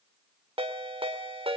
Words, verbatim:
(no speech)